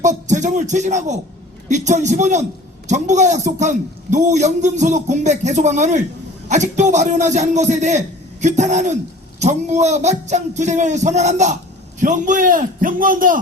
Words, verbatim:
법 제정을 추진하고 이천십오 년 정부가 약속한 노연금소득 공백 해소 방안을 아직도 마련하지 않은 것에 대해 규탄하는 정부와 맞짱 투쟁을 선언한다. 정부에 경고한다.